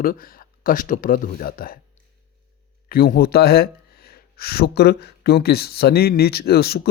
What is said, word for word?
कष्टप्रद हो जाता है। क्यों होता है? शुक्र, क्योंकि शनि नीच शुक्र